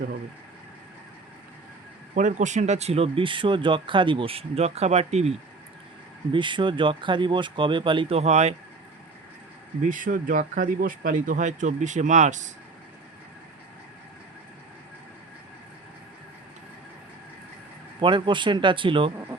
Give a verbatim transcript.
হবে। পরের কোশ্চেনটা ছিল বিশ্ব যক্ষ্মা দিবস, যক্ষ্মা বা টিবি, বিশ্ব যক্ষ্মা দিবস কবে পালিত হয়? বিশ্ব যক্ষ্মা দিবস পালিত হয় চব্বিশে মার্চ। পরের কোশ্চেনটা ছিল